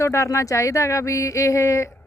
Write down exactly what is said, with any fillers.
ਤੋਂ ਡਰਨਾ ਚਾਹੀਦਾ ਹੈਗਾ ਵੀ ਇਹ